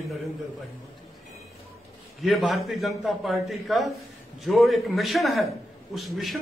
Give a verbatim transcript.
नरेंद्र भाई मोदी थे। ये भारतीय जनता पार्टी का जो एक मिशन है, उस मिशन